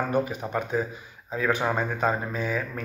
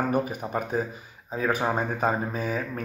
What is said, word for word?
que esta parte a mí personalmente también me, me